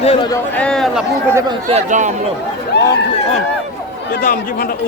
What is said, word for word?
นี่เราจะแอร์หลับมือไปเท่าไหร่แต่จามเลยอ้อมถูกอ้อมจะดำจิ้มพันธุ์